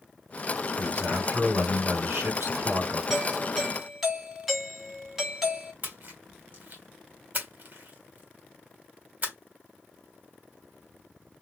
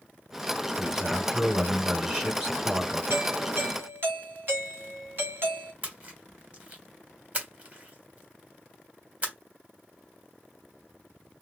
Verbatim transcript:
It was after eleven by the ship's clock.